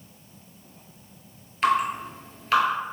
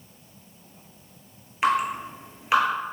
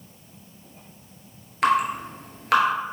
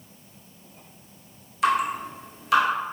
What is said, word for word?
(no speech)